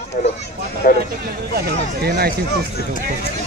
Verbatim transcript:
Hello. Hello.